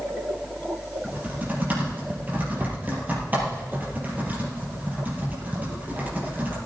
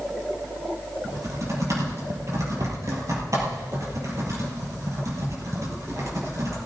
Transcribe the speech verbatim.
(no speech)